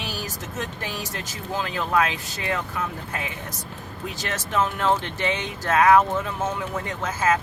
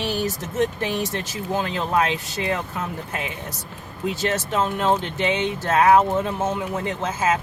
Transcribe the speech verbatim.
things, the good things that you want in your life shall come to pass. We just don't know the day, the hour, the moment when it will happen.